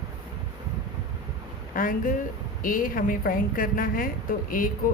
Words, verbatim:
angle A हमें find करना है, तो ए को